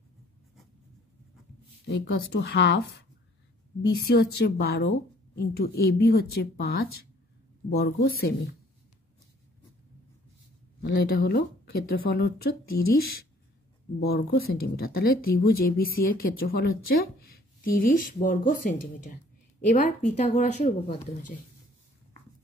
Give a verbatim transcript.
Equals to half, BC হচ্ছে বারো into AB হচ্ছে পাঁচ বর্গ সেমি। তাহলে এটা হলো ক্ষেত্রফল হচ্ছে তিরিশ বর্গ সেন্টিমিটার। তাহলে ত্রিভুজ এবিসি এর ক্ষেত্রফল হচ্ছে তিরিশ বর্গ সেন্টিমিটার। এবার পিথাগোরাসের উপপাদ্য হচ্ছে